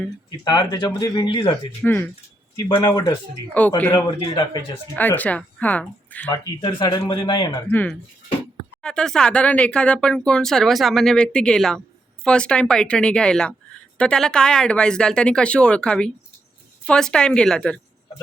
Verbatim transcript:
ती तार त्याच्यामध्ये विणली जाते ती बनावट असते ती पदरावरती टाकायची असते. अच्छा हा बाकी इतर साड्यांमध्ये नाही येणार. आता साधारण एखादा पण कोण सर्वसामान्य व्यक्ती गेला फर्स्ट टाइम पैठणी घ्यायला तर त्याला काय ॲडवाइस द्याल, त्यांनी कशी ओळखावी फर्स्ट टाइम गेला तर?